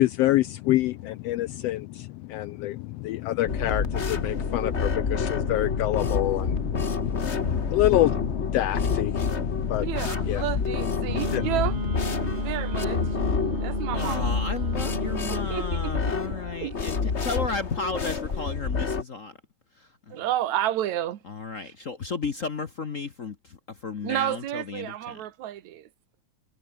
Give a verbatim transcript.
is very sweet and innocent, and the, the other characters would make fun of her because she was very gullible and a little dafty. But yeah, yeah. Love Dixie. Yeah. yeah, very much. That's my mom. Oh, I love your mom. All right. And tell her I apologize for calling her Missus Autumn. Oh, I will. All right. She'll she'll be summer for me from from now no, until the end of time. No, seriously, I'm gonna replay this.